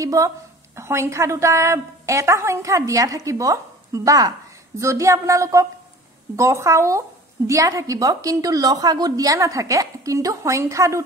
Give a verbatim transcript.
সংখ্যা দুটাৰ এটা সংখ্যা দিয়া থাকিব বা যদি আপোনালোকক গসাউ দিয়া থাকিব কিন্তু লসাগু দিয়া নাথাকে কিন্তু সংখ্যা